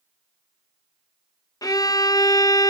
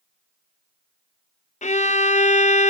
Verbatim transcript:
(no speech)